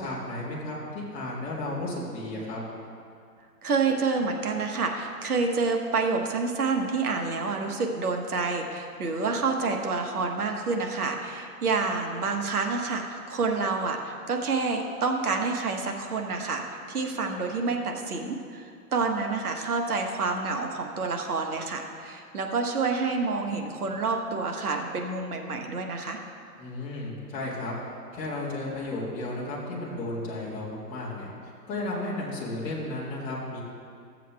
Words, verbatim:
ฉากไหนไหมครับที่อ่านแล้วเรารู้สึกดีอะครับเคยเจอเหมือนกันนะคะเคยเจอประโยคสั้นๆที่อ่านแล้วอะรู้สึกโดนใจหรือว่าเข้าใจตัวละครมากขึ้นนะคะอย่างบางครั้งอะค่ะคนเราอะก็แค่ต้องการให้ใครสักคนนะคะที่ฟังโดยที่ไม่ตัดสินตอนนั้นนะคะเข้าใจความเหงาของตัวละครเลยค่ะแล้วก็ช่วยให้มองเห็นคนรอบตัวค่ะเป็นมุมใหม่ๆด้วยนะคะ อืมใช่ครับแค่เราเจอประโยคเดียวนะครับที่มันโดนใจเรามากๆเนี่ยก็จะทำให้หนังสือเล่มนั้นนะครับมี